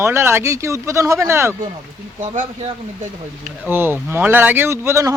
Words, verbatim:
মহলার আগেই কি উদ্বোধন হবে না? কিন্তু কবে হবে সেরকম নির্ধারিত হয়নি। ও মহলার আগেই উদ্বোধন